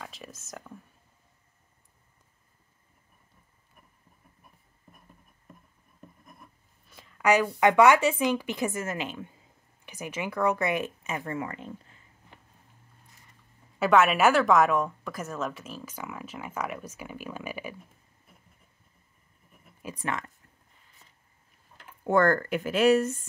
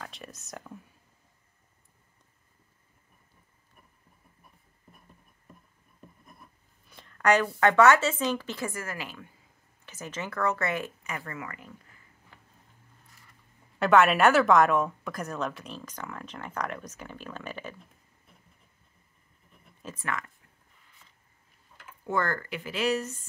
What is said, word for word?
notches, so. I, I bought this ink because of the name. Because I drink Earl Grey every morning. I bought another bottle because I loved the ink so much and I thought it was going to be limited. It's not. Or if it is,